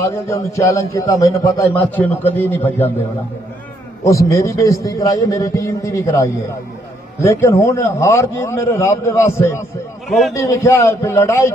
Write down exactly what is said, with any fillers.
आगे जो चैलेंज किया मैंने पता है माछे नूं कदी नहीं भजन देना। उस मेरी बेइज्जती कराई है, मेरी टीम की भी कराई है, लेकिन हुण हार जीत मेरे रब दे वास्ते कौडी लिखा है लड़ाई